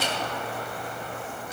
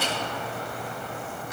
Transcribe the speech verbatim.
(no speech)